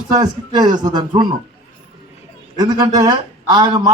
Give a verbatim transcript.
Skip చేసేస్తుంది దాన్ని చూడను. ఎందుకంటే ఆయన